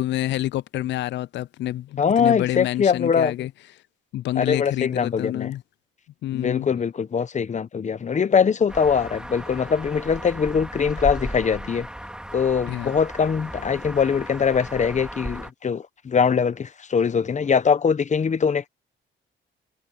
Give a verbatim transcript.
में हेलीकॉप्टर में आ रहा होता है अपने इतने हाँ बड़े एग्जैक्टली आपने मेंशन के बड़ा आगे, अरे बंगले बड़ा सही खरीदे एग्जांपल होते दिया आपने। उन्होंने। बिल्कुल, हम्म। बिल्कुल, बहुत सही एग्जांपल दिया आपने और ये पहले से होता हुआ आ रहा है, बिल्कुल मतलब मुझे लगता है कि बिल्कुल क्रीम क्लास दिखाई जाती है। तो या बहुत कम आई थिंक बॉलीवुड के अंदर अब ऐसा रह गया कि जो ग्राउंड लेवल की स्टोरीज़ होती है ना, या तो आपको वो दिखेंगी भी तो उन्हें